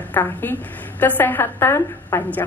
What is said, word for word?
berkahi kesehatan, panjang